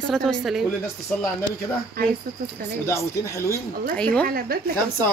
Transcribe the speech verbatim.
الصلاه والسلام. كل الناس تصلي على النبي كده عليه الصلاه والسلام ودعوتين حلوين. الله يفتح على بابك.